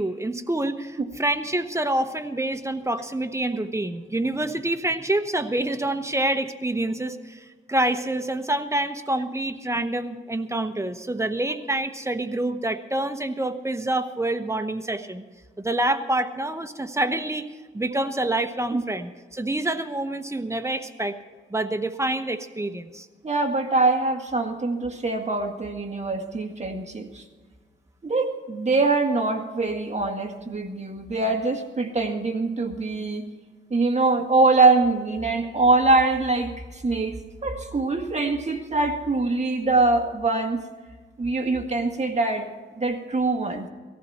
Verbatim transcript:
In school, friendships are often based on proximity and routine. University friendships are based on shared experiences, crisis, and sometimes complete random encounters. So, the late night study group that turns into a pizza fueled bonding session, or the lab partner who st- suddenly becomes a lifelong friend. So, these are the moments you never expect, but they define the experience. Yeah, but I have something to say about the university friendships. They, they are not very honest with you. They are just pretending to be, you know, all are mean and all are like snakes. But school friendships are truly the ones you, you can say that the true ones.